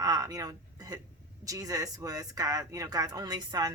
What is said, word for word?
um, you know, Jesus was God, you know, God's only son,